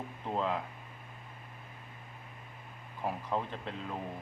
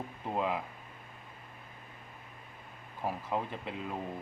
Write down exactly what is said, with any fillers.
ทุกตัวของเขาจะเป็นรู